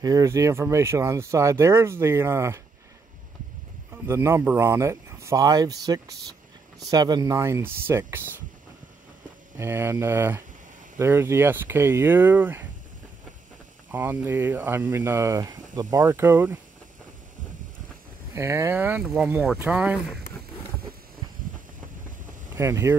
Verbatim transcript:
Here's the information on the side. There's the uh, the number on it, five six seven nine six. And uh, there's the S K U on the, I mean, uh, the barcode. And one more time. And here